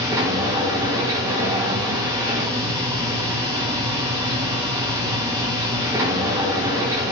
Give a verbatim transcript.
(no speech)